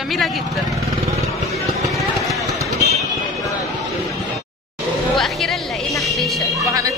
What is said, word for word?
جميلة جدا. واخيرا لقينا حبيشة